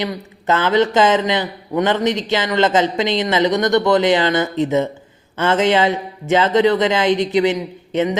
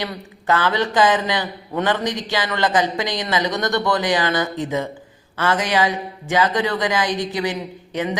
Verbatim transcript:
കാവൽക്കാരന് ഉണർന്നിരിക്കാനുള്ള കൽപ്പനയും നൽകുന്നത് പോലെയാണ് ഇത്. ആകയാൽ ജാഗരൂകരായിരിക്കുവിൻ. എന്ത്